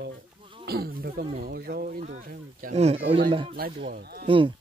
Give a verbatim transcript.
Được có mỏ rau in đồ sang chẳng lái đùa. Ừ.